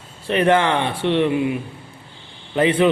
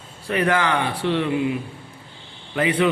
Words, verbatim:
so இதான் சு லைசோ